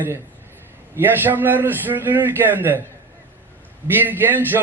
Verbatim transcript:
yaşamlarını sürdürürken de bir genç